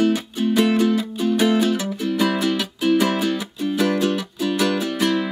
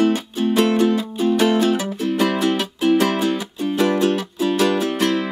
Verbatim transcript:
(no speech)